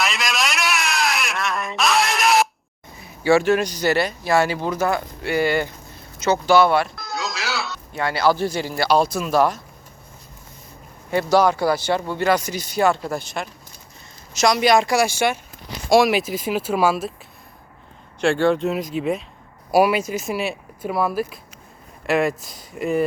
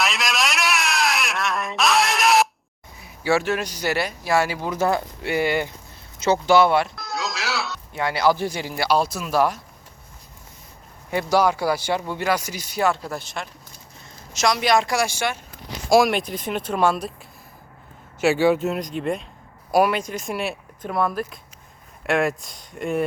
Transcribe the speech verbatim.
Aynen aynen. Aynen. Aynen. Gördüğünüz üzere yani burada e, çok dağ var. Yok ya. Yani adı üzerinde Altın Dağ. Hep dağ arkadaşlar. Bu biraz riskli arkadaşlar. Şu an bir arkadaşlar on metresini tırmandık. Şöyle gördüğünüz gibi on metresini tırmandık. Evet. E